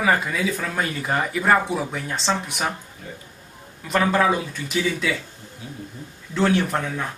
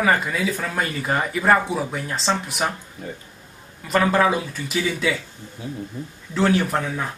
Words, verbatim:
na kanele fana mayinika ibra kuro gbenya cent pour cent mfana mbaralo mutun kelente doni mfana na